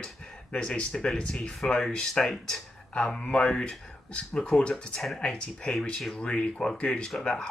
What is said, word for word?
there's a stability flow state um, mode, which records up to ten eighty p, which is really quite good. It's got that